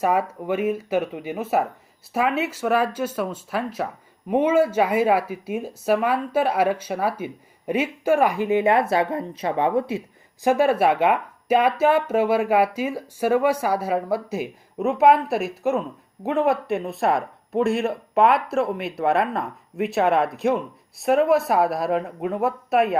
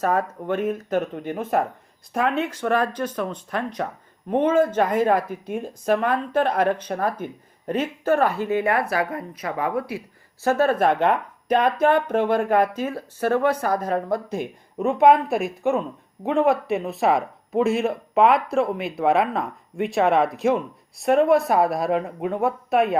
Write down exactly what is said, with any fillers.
सात वरील तरतुदीनुसार स्थानिक स्वराज्य संस्थांच्या मूळ जाहिरातीतील समांतर आरक्षणातील रिक्त राहिलेल्या जागांच्या बाबतीत सदर जागा त्या त्या प्रवर्गातील सर्वसाधारणमध्ये रूपांतरित करून गुणवत्तेनुसार पुढील पात्र उमेदवारांना विचारात घेऊन सर्वसाधारण गुणवत्ता